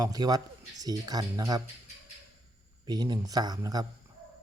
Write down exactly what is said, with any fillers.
ออกที่วัดศรีขันธ์นะครับปีหนึ่งสามนะครับ